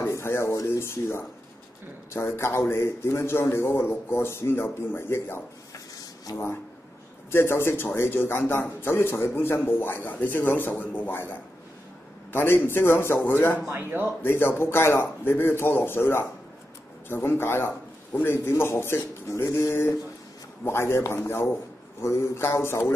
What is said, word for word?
嚟睇下我哋啲書啦，就係教你點樣將你嗰個六個損友變為益友，係嘛？即係酒色財氣最簡單，酒色財氣本身冇壞㗎，你識享受佢冇壞㗎。但係你唔識享受佢咧，你就撲街啦，你俾佢拖落水啦，就咁解啦。咁你點樣學識同呢啲壞嘅朋友去交手咧？